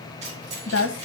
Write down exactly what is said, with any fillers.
Thus,